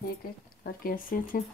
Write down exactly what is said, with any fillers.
एक एक करके ऐसे ऐसे